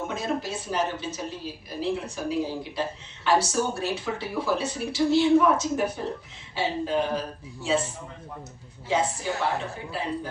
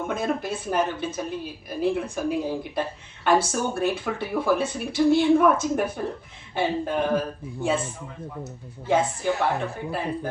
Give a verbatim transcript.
ரொம்ப நேரம் பேசினாரு அப்படின்னு சொல்லி நீங்களும் சொன்னீங்க என்கிட்ட. I am so grateful to you for listening to me and watching the film, and uh, yes yes you're part of it, and